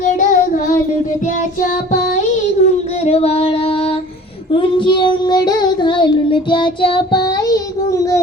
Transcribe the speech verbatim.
अंगड घालून त्याच्या पायी घुंगरवाळा, उंची अंगड घालून त्याच्या पायी घुंगर